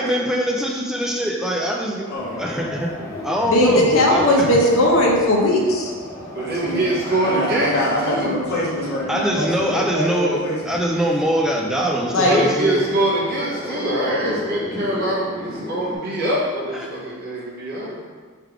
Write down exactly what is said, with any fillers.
I ain't been paying attention to the shit. Like, I just, I don't the, know. The Cowboys been scoring for weeks. But they were getting scored in the game. I just know, I just know, I just know Moore got Donald. Like, they was getting scored against too. I ain't expect Carolina to be up.